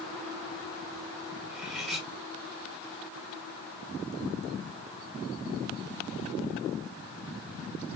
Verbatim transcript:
(no speech)